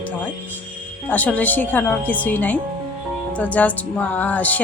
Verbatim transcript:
হয়, আসলে শেখানোর কিছুই নাই, তো জাস্ট